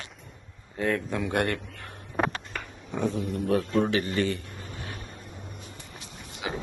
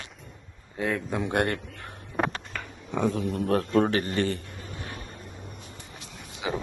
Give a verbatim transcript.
एकदम गरीब, अजून भरपूर दिल्ली